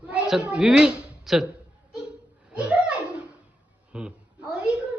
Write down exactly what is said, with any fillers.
चल विवी चल. हम्म.